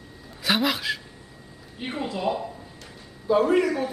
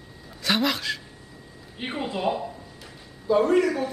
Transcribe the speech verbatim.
Ça marche. Il est content. Bah oui, il est content.